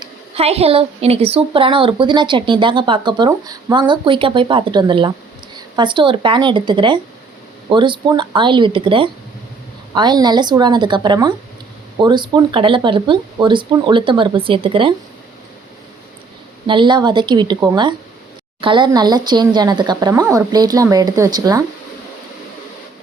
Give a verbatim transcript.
Hi hello, இன்றைக்கி சூப்பரான ஒரு புதினா சட்னி தாங்க பார்க்க போகிறோம். வாங்க குயிக்காக போய் பார்த்துட்டு வந்துடலாம். ஃபஸ்ட்டு ஒரு பேன் எடுத்துக்கிறேன். ஒரு ஸ்பூன் ஆயில் விட்டுக்கிறேன். ஆயில் நல்லா சூடானதுக்கப்புறமா ஒரு ஸ்பூன் கடலைப்பருப்பு, ஒரு ஸ்பூன் உளுத்தம்பருப்பு சேர்த்துக்கிறேன். நல்லா வதக்கி விட்டுக்கோங்க. கலர் நல்லா சேஞ்ச் ஆனதுக்கப்புறமா ஒரு பிளேட்டில் நம்ம எடுத்து வச்சுக்கலாம்.